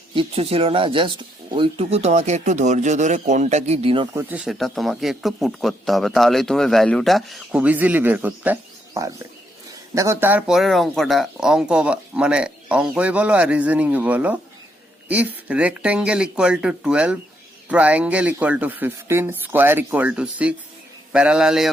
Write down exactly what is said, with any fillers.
কিচ্ছু ছিল না, জাস্ট ওইটুকু তোমাকে একটু ধৈর্য ধরে কোনটা কি ডিনোট করছে সেটা তোমাকে একটু পুট করতে হবে, তাহলেই তুমি ভ্যালুটা খুব ইজিলি বের করতে পারবে। দেখো তারপরের অঙ্কটা, অঙ্ক মানে অঙ্কই বলো আর রিজনিংই বলো, if rectangle equal to twelve, triangle equal to fifteen, square equal to six, parallel